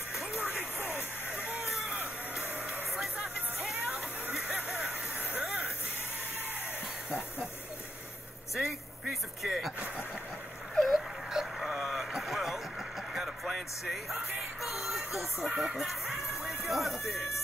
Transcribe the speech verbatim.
One more neat fold! Gamora! Slice off its tail? Yeah! Yeah! See? Piece of cake. uh, well, got a plan C? Okay, boys! We got this!